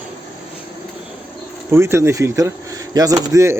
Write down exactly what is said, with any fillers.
Повітряний фільтр. Я завжди